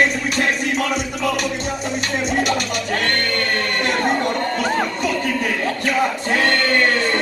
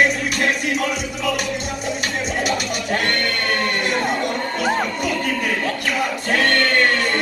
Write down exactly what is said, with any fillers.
We tag team on us, it's the motherfucking round, and we stand, we are the damn. We are the fucking damn. God damn.